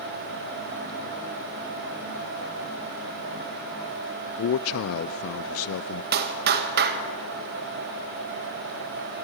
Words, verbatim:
Poor child found herself in